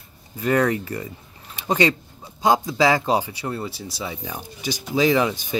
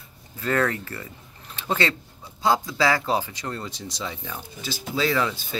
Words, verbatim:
Very good. Okay, pop the back off and show me what's inside now. Just lay it on its face.